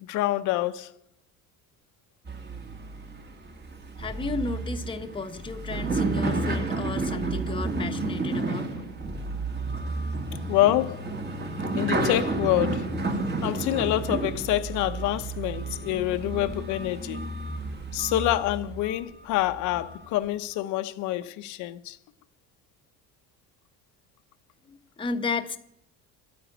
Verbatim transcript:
drowned out. Have you noticed any positive trends in your field or something you are passionate about? Well, in the tech world, I'm seeing a lot of exciting advancements in renewable energy. Solar and wind power are becoming so much more efficient. And that's